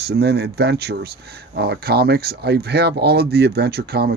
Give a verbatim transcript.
and then adventures uh, comics. I have all of the adventure comics